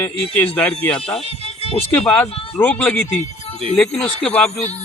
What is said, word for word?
ये केस दायर किया था, उसके बाद रोक लगी थी, लेकिन उसके बावजूद